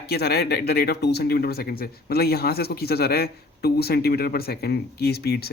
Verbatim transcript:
किया जा रहा है the rate of two centimetre पर सेकंड से, मतलब यहाँ से इसको खींचा जा रहा है टू सेंटीमीटर पर सेकंड की स्पीड से।